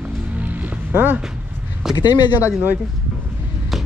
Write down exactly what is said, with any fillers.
Hã? Isso aqui tem medo de andar de noite, hein?